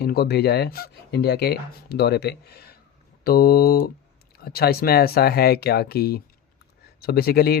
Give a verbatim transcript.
इनको भेजा है इंडिया के दौरे पे। तो अच्छा, इसमें ऐसा है क्या कि सो बेसिकली